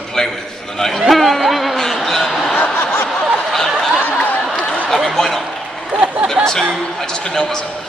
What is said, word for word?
play with for the night. and, um, and, I mean, why not? There were two, I just couldn't help myself.